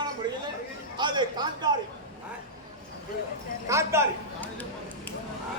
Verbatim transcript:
அது காந்தாரி காந்தாரி